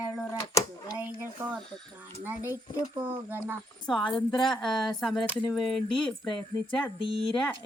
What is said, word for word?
സ്വാതന്ത്ര്യ സമരത്തിന് വേണ്ടി പ്രയത്നിച്ച ധീര